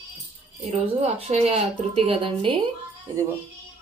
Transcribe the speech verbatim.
ఈరోజు అక్షయ తృతీయ కదండి, ఇదిగో